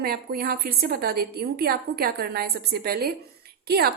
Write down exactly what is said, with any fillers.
मैं आपको यहाँ फिर से बता देती हूँ कि आपको क्या करना है। सबसे पहले कि आप